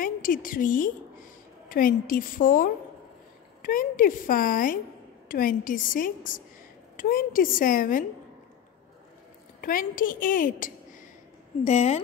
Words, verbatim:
twenty-three, twenty-four, twenty-five, twenty-six, twenty-seven, twenty-eight. Then